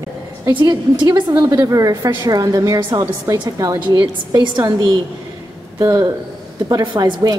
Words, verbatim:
Like to, give, to give us a little bit of a refresher on the Mirasol display technology, it's based on the the, the butterfly's wing.